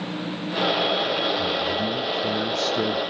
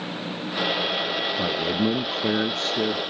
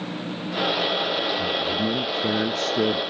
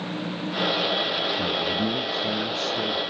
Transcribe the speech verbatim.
Edmund Clarence Stadium.